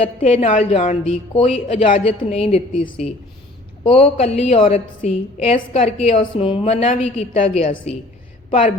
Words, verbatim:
ਜੱਥੇ ਨਾਲ ਜਾਣ ਦੀ ਕੋਈ ਇਜਾਜ਼ਤ ਨਹੀਂ ਦਿੱਤੀ ਸੀ। ਉਹ ਇਕੱਲੀ ਔਰਤ ਸੀ, ਇਸ ਕਰਕੇ ਉਸ ਨੂੰ ਮਨਾ ਵੀ ਕੀਤਾ ਗਿਆ ਸੀ। ਪਰ